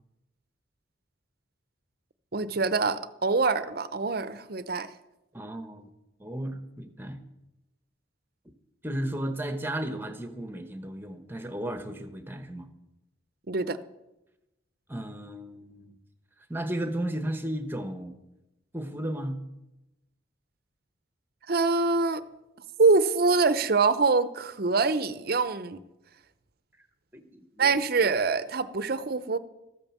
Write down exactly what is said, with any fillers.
我觉得偶尔吧，偶尔会戴。哦，偶尔会戴，就是说在家里的话，几乎每天都用，但是偶尔出去会戴，是吗？对的，嗯，那这个东西它是一种护肤的吗？它护肤的时候可以用，但是它不是护肤。